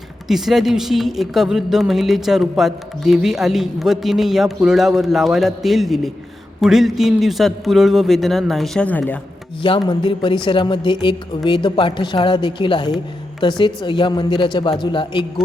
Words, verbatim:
तिसऱ्या दिवशी एका वृद्ध महिलेच्या रूपात देवी आली व तिने या पुरळावर लावायला तेल दिले. पुढील तीन दिवसात पुरळ व वेदना नाहीशा झाल्या. या मंदिर परिसरामध्ये एक वेद पाठशाळा देखील आहे. तसेच या मंदिराच्या बाजूला एक गो